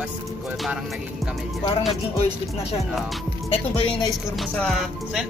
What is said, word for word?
Parang naging camellia. Parang naging oil slick na siya, no? Uh, Ito ba yung na-score mo sa cell?